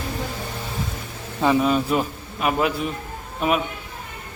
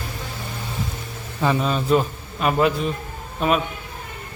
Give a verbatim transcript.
અને જો આ બાજુ તમારે